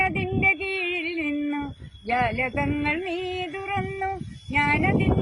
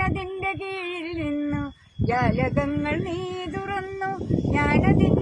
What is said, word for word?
അതിന്റെ കീഴിൽ നിന്നു ജാലകങ്ങൾ നീ തുറന്നു ഞാനതിന്റെ